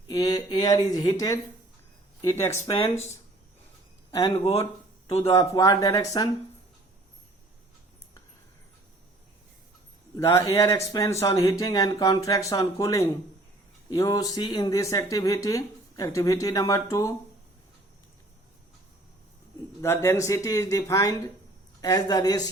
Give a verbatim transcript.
air is heated, it expands and goes to the upward direction. The air expands on heating and contracts on cooling. You see in this activity, activity number two, the density is defined as the ratio